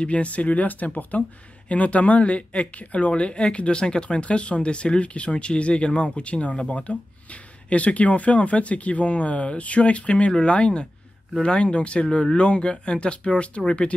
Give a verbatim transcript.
dis bien cellulaire, c'est important, et notamment les E C. Alors les E C deux cent quatre-vingt-treize sont des cellules qui sont utilisées également en routine en laboratoire. Et ce qu'ils vont faire en fait, c'est qu'ils vont euh, surexprimer le line. Le line, donc c'est le long interspersed repetition